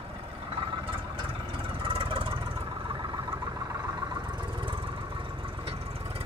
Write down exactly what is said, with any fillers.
(no speech)